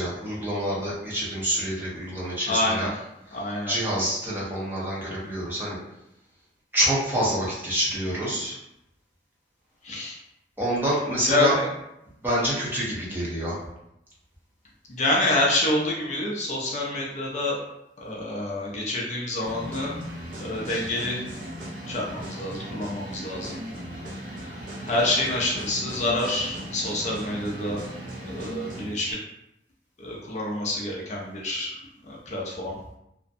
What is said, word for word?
uygulamalarda geçirdiğimiz süreyi direkt uygulama içerisinde aynen, aynen. cihaz, telefonlardan görebiliyoruz. Hani çok fazla vakit geçiriyoruz. Ondan mesela yani, bence kötü gibi geliyor. Yani her şey olduğu gibi sosyal medyada e, geçirdiğimiz zamanla e, dengeli çarpmamız lazım, kullanmamız lazım. Her şeyin aşırısı zarar, sosyal medyada e, bilinçli e, kullanılması gereken bir e, platform.